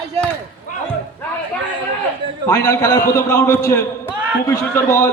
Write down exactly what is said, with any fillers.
Final খেলার প্রথম round হচ্ছে, খুবই সুন্দর বল।